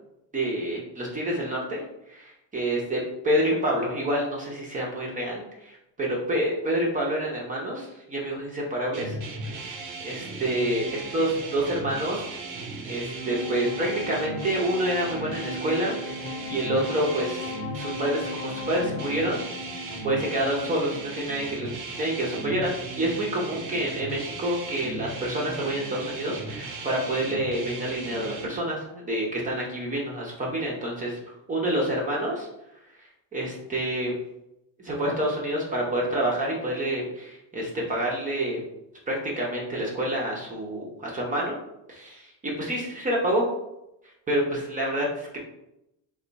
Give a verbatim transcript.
de los Tigres del Norte, que es de Pedro y Pablo. Igual no sé si sea muy real, pero Pe- Pedro y Pablo eran hermanos y amigos inseparables. Este, estos dos hermanos, este, pues prácticamente uno era muy bueno en la escuela y el otro, pues, sus padres, como sus padres se murieron, pues se quedaron solos, no tiene nadie que, los- nadie que los apoyara. Y es muy común que en, en México que las personas se vayan a Estados Unidos para poderle brindar dinero a las personas de, que están aquí viviendo, a su familia. Entonces, uno de los hermanos, este, se fue a Estados Unidos para poder trabajar y poderle, este, pagarle pues, prácticamente la escuela a su, a su hermano. Y pues sí, sí se la pagó, pero pues la verdad es que